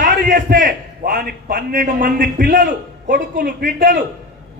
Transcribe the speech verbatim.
చేస్తే వాని పన్నెండు మంది పిల్లలు కొడుకులు బిడ్డలు